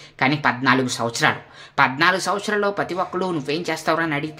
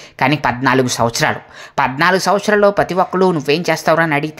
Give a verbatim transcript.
కానీ పద్నాలుగు సంవత్సరాలు పద్నాలుగు సంవత్సరాల్లో ప్రతి ఒక్కరు నువ్వేం చేస్తావురా అని అడిగితే